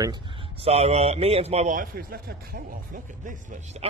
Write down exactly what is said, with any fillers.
So, uh, me and my wife, who's left her coat off, look at this, look, she's